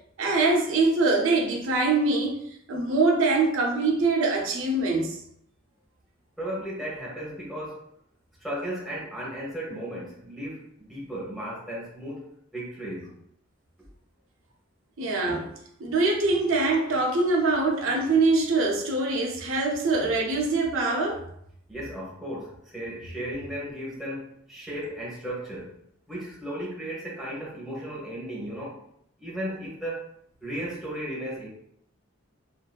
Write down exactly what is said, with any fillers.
as if uh, they define me more than completed achievements. Probably that happens because struggles and unanswered moments leave deeper marks than smooth victories. Yeah. Do you think that talking about unfinished uh, stories helps uh, reduce their power? Yes, of course, sa- sharing them gives them shape and structure, which slowly creates a kind of emotional ending, you know, even if the real story remains.